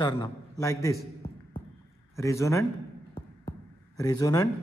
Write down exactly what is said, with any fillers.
turn up like this. Resonant, resonant,